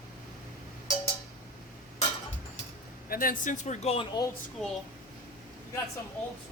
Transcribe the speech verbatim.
And then since we're going old school, we got some old school